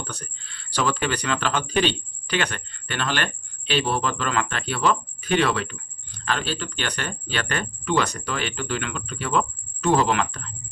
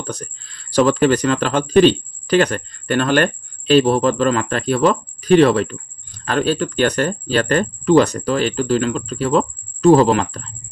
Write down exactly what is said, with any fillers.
আছে সবতকে বেশি মাত্রা হল থ্রি ঠিক আছে তেনেহলে এই বহুপদবোৰৰ মাত্ৰা কি হ'ব থ্রি হ'ব এইটো আৰু এইটোত কি আছে ইয়াতে টু আছে তো এইটো দুই নম্বৰটো কি হ'ব টু হ'ব মাত্ৰা